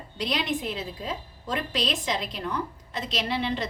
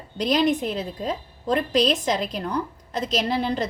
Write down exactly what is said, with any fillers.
பிரியாணி செய்கிறதுக்கு ஒரு பேஸ்ட் அரைக்கணும். அதுக்கு என்னென்னன்றது